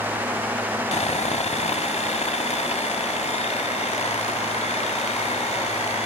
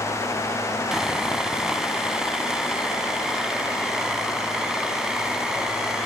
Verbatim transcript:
(no speech)